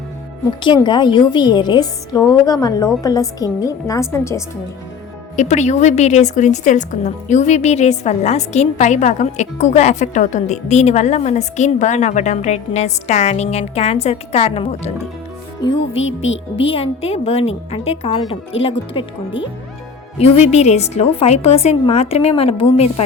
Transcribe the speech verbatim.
ముఖ్యంగా UVA race స్లోగా మన లోపల స్కిన్ని నాశనం చేస్తుంది. ఇప్పుడు యూవీబీ రేస్ గురించి తెలుసుకుందాం. యూవీబీ రేస్ వల్ల స్కిన్ పై భాగం ఎక్కువగా ఎఫెక్ట్ అవుతుంది. దీనివల్ల మన స్కిన్ బర్న్ అవ్వడం, రెడ్నెస్, ట్యానింగ్ అండ్ క్యాన్సర్కి కారణమవుతుంది. యూవీబీ, బి అంటే బర్నింగ్, అంటే కాలడం. ఇలా గుర్తుపెట్టుకోండి. యూవీబీ రేస్లో ఫైవ్ పర్సెంట్ మాత్రమే మన భూమి మీద